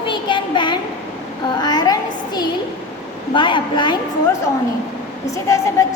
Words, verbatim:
We can bend uh, iron steel by applying force on it. इसी तरह से